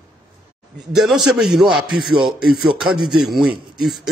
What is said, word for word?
They don't say me you know happy if your if your candidate win. If